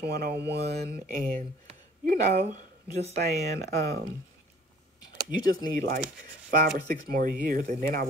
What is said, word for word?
one-on-one, and, you know, just saying, um, you just need like five or six more years, and then I would